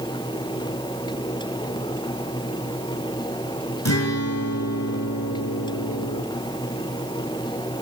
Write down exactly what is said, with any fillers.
(no speech)